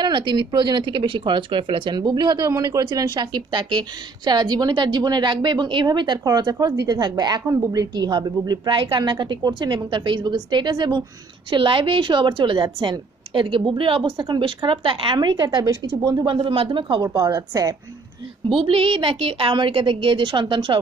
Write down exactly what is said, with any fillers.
কেননা তিনি প্রয়োজনের থেকে বেশি খরচ করে ফেলেছেন। বুবলি হয়তো মনে করেছিলেন সাকিব তাকে সারা জীবনে তার জীবনে রাখবে এবং এইভাবেই তার খরচা খরচ দিতে থাকবে। এখন বুবলির কি হবে? বুবলি প্রায় কান্নাকাটি করছেন এবং তার ফেসবুকে স্ট্যাটাস এবং সে লাইভে এসে আবার চলে যাচ্ছেন। এদিকে বুবলির অবস্থা এখন বেশ খারাপ, তা আমেরিকায় তার বেশ কিছু বন্ধু বান্ধবের মাধ্যমে খবর পাওয়া যাচ্ছে। বুবলি নাকি আমেরিকাতে গিয়ে যে সন্তান